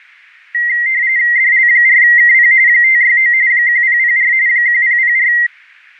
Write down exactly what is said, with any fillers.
(no speech)